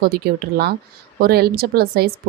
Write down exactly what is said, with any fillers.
கொதிக்க விட்டுடலாம். ஒரு எலுமிச்சப்பழ சைஸ்